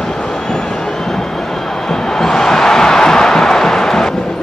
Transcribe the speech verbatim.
(no speech)